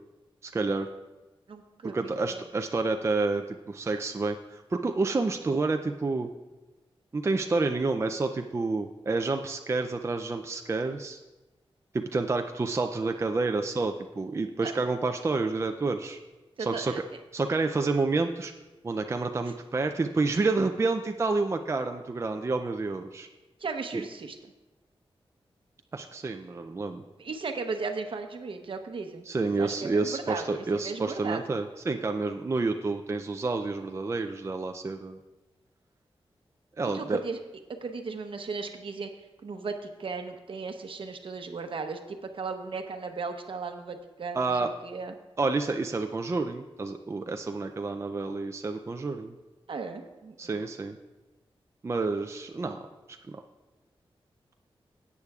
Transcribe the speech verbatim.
Se calhar. Nunca Porque a, a vi. his- a história até tipo, segue-se bem. Porque os filmes de terror é tipo. Não tem história nenhuma, é só tipo. É jump scares atrás de jump scares. Tipo, tentar que tu saltes da cadeira só, tipo. E depois cagam para a história os diretores. Só que Tenta- só, que- só querem fazer momentos onde a câmara está muito perto e depois vira de repente e está ali uma cara muito grande. E oh meu Deus. Já viste o Exorcista? Acho que sim, mas não me lembro. Isso é que é baseado em factos verídicos, é o que dizem. Sim, Acho esse, que é esse, mesmo suposta- verdade, isso é esse mesmo supostamente verdade. é. Sim, cá mesmo. No YouTube tens os áudios verdadeiros dela a ser. E Ela tu de- acreditas, acreditas mesmo nas cenas que dizem que no Vaticano que têm essas cenas todas guardadas, tipo aquela boneca Anabel que está lá no Vaticano, não sei o Ah, quê. olha, isso é, isso é do Conjuring. Estás a- o- Essa boneca da Annabelle, isso é do Conjuring. Ah, é? Sim, sim. Mas não, acho que não.